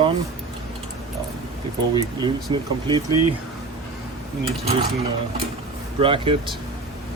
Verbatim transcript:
on um, before we loosen it completely. We need to loosen the bracket